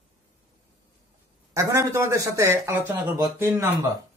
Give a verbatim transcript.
এখন আমি তোমাদের সাথে আলোচনা করব তিন নাম্বার